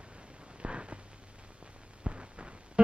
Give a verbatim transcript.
(no speech)